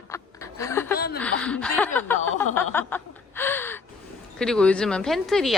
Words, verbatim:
공간은 만들면 나와. 그리고 요즘은 팬트리